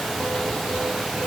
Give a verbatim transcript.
(no speech)